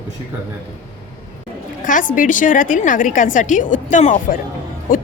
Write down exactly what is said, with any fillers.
खुशी करण्यात येईल। खास बीड शहरातील नागरिकांसाठी उत्तम ऑफर।